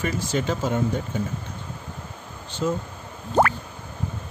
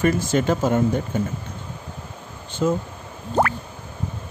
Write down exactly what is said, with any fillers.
field set up around that conductor. So